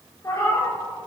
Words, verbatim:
(no speech)